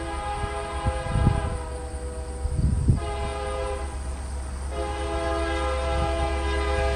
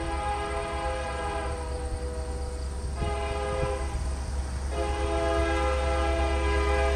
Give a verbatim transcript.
(no speech)